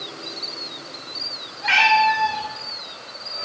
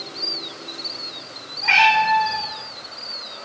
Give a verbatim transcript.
(no speech)